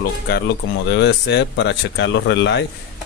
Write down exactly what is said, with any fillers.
colocarlo como debe ser para checar los relays